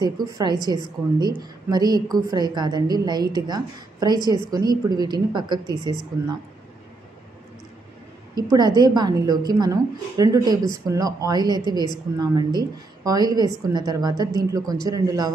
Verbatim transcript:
సేపు ఫ్రై చేసుకోండి. మరీ ఎక్కువ ఫ్రై కాదండి, లైట్గా ఫ్రై చేసుకొని ఇప్పుడు వీటిని పక్కకు తీసేసుకుందాం. ఇప్పుడు అదే బాణీలోకి మనం రెండు టేబుల్ స్పూన్ల ఆయిల్ అయితే వేసుకున్నామండి. ఆయిల్ వేసుకున్న తర్వాత దీంట్లో కొంచెం రెండు లవ